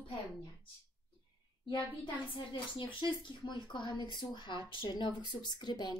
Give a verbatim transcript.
uzupełniać. Ja witam serdecznie wszystkich moich kochanych słuchaczy, nowych subskrybentów.